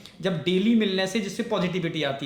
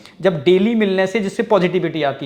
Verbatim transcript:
जब डेली मिलने से जिससे पॉजिटिविटी आती है।